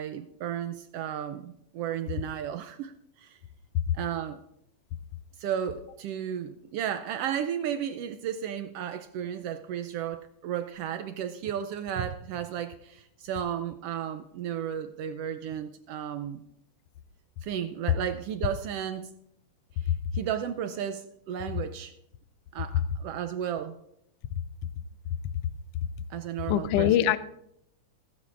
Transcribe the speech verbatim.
My parents um, were in denial. um, so to yeah, a- and I think maybe it's the same uh, experience that Chris Rock Rock had, because he also had has like some um, neurodivergent um, thing, like, like he doesn't he doesn't process language uh, as well as a normal Okay, person. I,